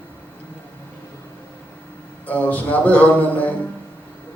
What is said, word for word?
സ്നാപയോഹന്നാനെ